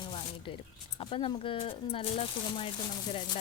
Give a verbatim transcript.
വാങ്ങിയിട്ട് വരും. അപ്പം നമുക്ക് നല്ല സുഖമായിട്ട് നമുക്ക് രണ്ട്